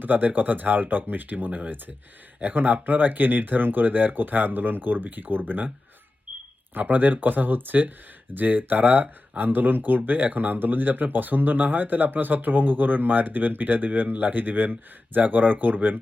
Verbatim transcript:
তাদের কথা ঝাল টক মিষ্টি মনে হয়েছে। এখন আপনারা কে নির্ধারণ করে দেয়ার কোথায় আন্দোলন করবে কি করবে না? আপনাদের কথা হচ্ছে যে তারা আন্দোলন করবে। এখন আন্দোলন যদি আপনার পছন্দ না হয় তাহলে আপনারা ছত্রভঙ্গ করবেন, মার দিবেন, পিঠা দিবেন, লাঠি দিবেন, যা করার করবেন।